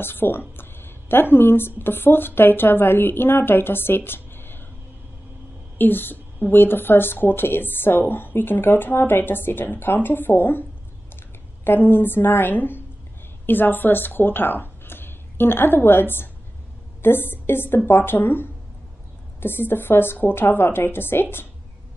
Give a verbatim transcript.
four. That means the fourth data value in our data set is where the first quarter is. So we can go to our data set and count to four. That means nine is our first quartile. In other words, this is the bottom, this is the first quarter of our data set.